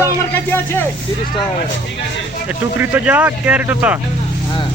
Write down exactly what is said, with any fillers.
আমার কাছে আছে তিরিশ টাকা। একটু কৃত যা ক্যারেট ওটা।